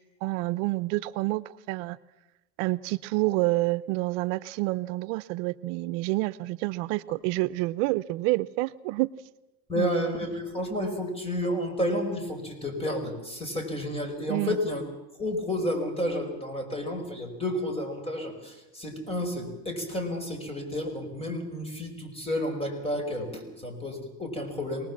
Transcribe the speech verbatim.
prends un bon deux trois mois pour faire un un petit tour, heu, dans un maximum d'endroits, ça doit être mais mais génial. Enfin, je veux dire, j'en rêve, quoi et je je veux, je vais le faire. Mais, Mais, heu, mais, heu, mais franchement, il faut que tu, en Thaïlande, il faut que tu te perdes. C'est ça qui est génial. Et en fait, mmh, il y a un gros, gros avantage dans la Thaïlande. Enfin, il y a deux gros avantages. C'est que, un, c'est extrêmement sécuritaire. Donc, même une fille toute seule en backpack, euh, ça pose aucun problème.